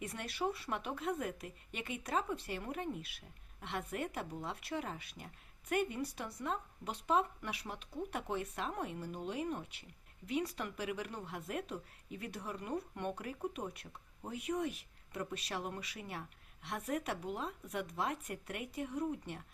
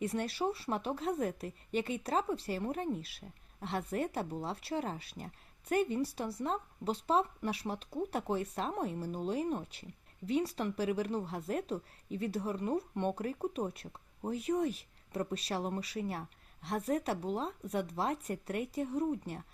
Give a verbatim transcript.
і знайшов шматок газети, який трапився йому раніше. Газета була вчорашня. Це Вінстон знав, бо спав на шматку такої самої минулої ночі. Вінстон перевернув газету і відгорнув мокрий куточок. «Ой-ой!» – пропищало мишеня. Газета була за двадцять третє грудня.